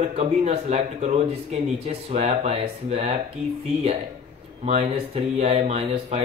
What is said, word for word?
कभी ना सिलेक्ट करो जिसके नीचे स्वैप आए, स्वैप की फी आए, माइनस थ्री आए, माइनस फाइव